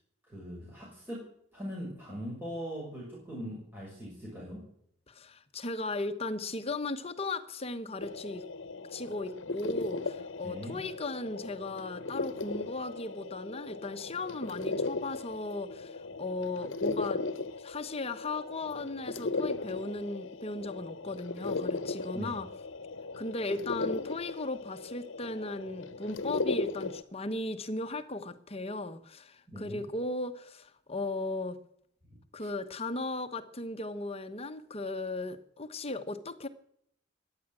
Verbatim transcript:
그 학습하는 방법을 조금 알 수 있을까요? 제가 일단 지금은 초등학생 가르치고 있고, 어, 네. 토익은 제가 따로 공부하기보다는 일단 시험은 많이 쳐봐서, 어, 뭔가 사실 학원에서 토익 배우는, 배운 적은 없거든요. 네. 가르치거나. 근데 일단 토익으로 봤을 때는 문법이 일단 주- 많이 중요할 것 같아요. 네. 그리고, 어, 그 단어 같은 경우에는 그 혹시 어떻게